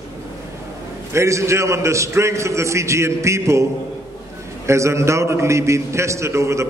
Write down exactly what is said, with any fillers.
Ladies and gentlemen, the strength of the Fijian people has undoubtedly been tested over the